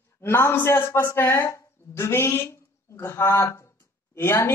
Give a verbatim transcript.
नाम से स्पष्ट है, द्विघात यानी